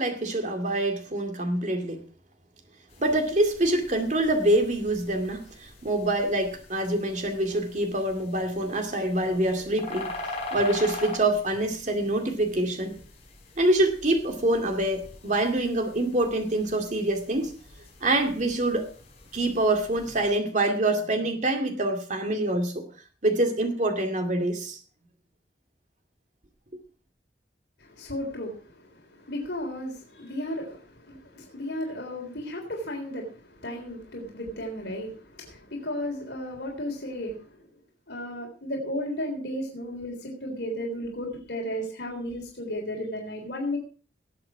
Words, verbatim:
like we should avoid phone completely, but at least we should control the way we use them na. Mobile, like as you mentioned, we should keep our mobile phone aside while we are sleeping, or we should switch off unnecessary notification, and we should keep a phone away while doing uh, important things or serious things, and we should keep our phone silent while we are spending time with our family also, which is important nowadays. So true. Because we are we are uh, we have to find the time to with them, right? Because uh, what to say, uh, in the olden days, no, we will sit together, we will go to terrace, have meals together in the night. One